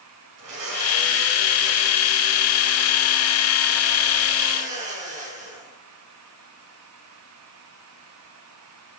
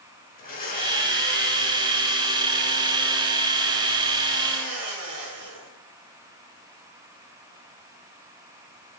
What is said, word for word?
(no speech)